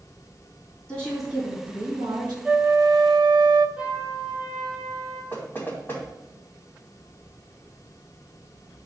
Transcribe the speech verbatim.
So she was given three large...